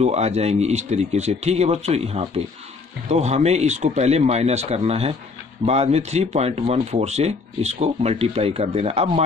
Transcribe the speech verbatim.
जो आ जाएंगे इस तरीके से। ठीक है बच्चों, यहाँ पे तो हमें इसको पहले माइनस करना है, बाद में थ्री पॉइंट वन फोर से इसको मल्टीप्लाई कर देना। अब